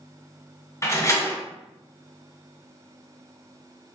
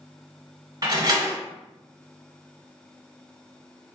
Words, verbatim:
(no speech)